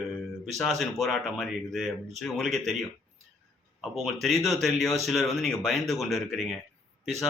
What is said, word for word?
பிசாசின் போராட்டம் மாதிரி இருக்குது அப்படின்னு சொல்லி உங்களுக்கே தெரியும். அப்போ உங்களுக்கு தெரியுதோ தெரியலையோ சிலர் வந்து நீங்கள் பயந்து கொண்டு இருக்கிறீங்க. பிசா